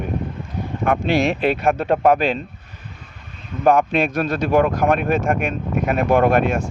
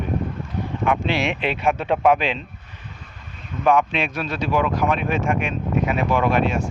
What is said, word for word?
আপনি এই খাদ্যটা পাবেন, বা আপনি একজন যদি বড় খামারি হয়ে থাকেন, এখানে বড় গাড়ি আছে।